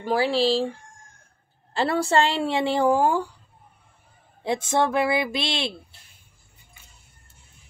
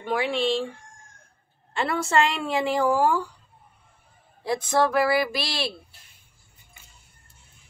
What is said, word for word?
Good morning. Anong sign yan eh, oh? It's so very big.